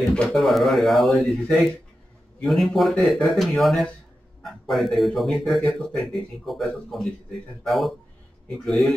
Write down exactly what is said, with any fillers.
el impuesto al valor agregado del dieciséis y un importe de trece millones cuarenta y ocho mil trescientos treinta y cinco pesos con dieciséis centavos, incluido el